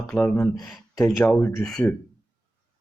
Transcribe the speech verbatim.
haklarının tecavüzcüsü.